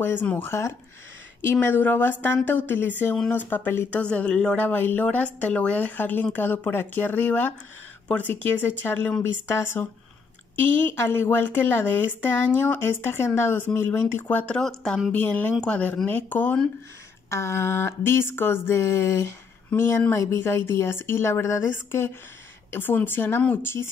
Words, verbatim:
puedes mojar. Y me duró bastante, utilicé unos papelitos de Lora Bailoras, te lo voy a dejar linkado por aquí arriba por si quieres echarle un vistazo. Y al igual que la de este año, esta agenda dos mil veinticuatro también la encuaderné con uh, discos de Me and My Big Ideas y la verdad es que funciona muchísimo.